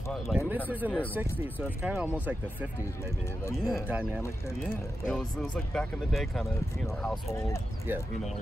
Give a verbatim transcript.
Like, and this is in the sixties, so it's kind of almost like the fifties, maybe. Like yeah. the dynamic there. Yeah. But, it was. It was like back in the day, kind of, you know, household. Yeah. You know.